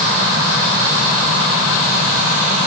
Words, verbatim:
(no speech)